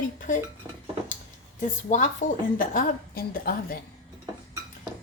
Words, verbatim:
We put this waffle in the oven in the oven